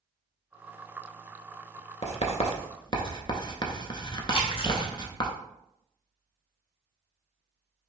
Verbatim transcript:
(no speech)